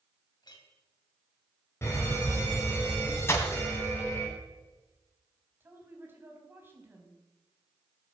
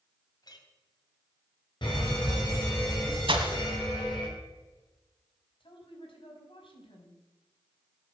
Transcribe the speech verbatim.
Told we were to go to Washington.